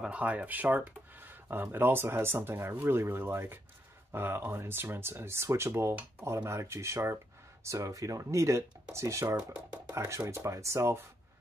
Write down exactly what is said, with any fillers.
and high F sharp. Um, it also has something I really, really like uh, on instruments, a switchable automatic G sharp. So if you don't need it, C sharp actuates by itself.